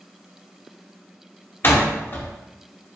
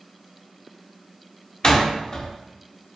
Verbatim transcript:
(no speech)